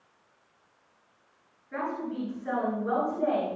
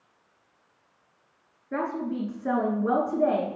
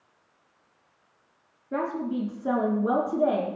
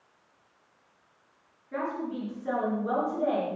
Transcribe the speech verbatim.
Grass will be selling well today.